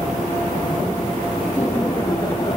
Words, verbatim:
(no speech)